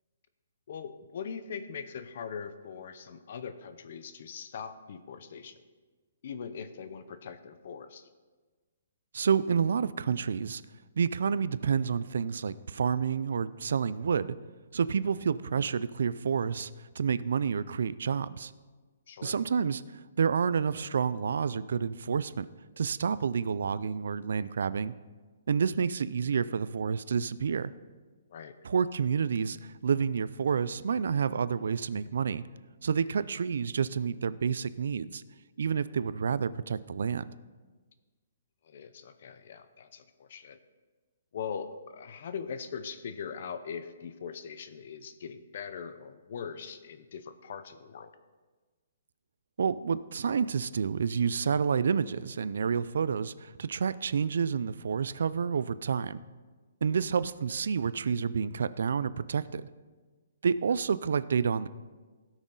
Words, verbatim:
Well, what do you think makes it harder for some other countries to stop deforestation, even if they want to protect their forest? So, in a lot of countries, the economy depends on things like farming or selling wood, so people feel pressure to clear forests to make money or create jobs. Sure. Sometimes there aren't enough strong laws or good enforcement to stop illegal logging or land grabbing, and this makes it easier for the forest to disappear. Right. Poor communities living near forests might not have other ways to make money, so they cut trees just to meet their basic needs, even if they would rather protect the land. It is. Okay. Yeah, that's unfortunate. Well, uh, how do experts figure out if deforestation is getting better or worse in different parts of the world? Well, what scientists do is use satellite images and aerial photos to track changes in the forest cover over time. And this helps them see where trees are being cut down or protected. They also collect data on